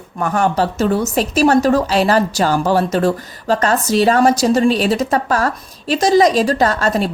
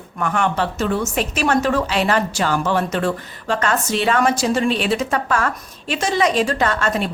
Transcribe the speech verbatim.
మహాభక్తుడు, శక్తిమంతుడు అయిన జాంబవంతుడు ఒక శ్రీరామచంద్రుని ఎదుట తప్ప ఇతరుల ఎదుట అతని